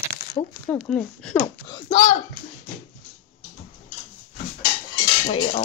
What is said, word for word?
Oh, no, come here. No. No! Wait, oh.